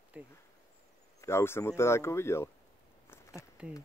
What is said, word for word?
Ty. Já už jsem ho teda jako viděl. Tak ty.